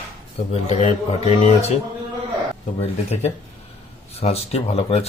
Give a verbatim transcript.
তো বেলটাকে আমি ফাটিয়ে নিয়েছি। তো বেলটি থেকে সাজটি ভালো করে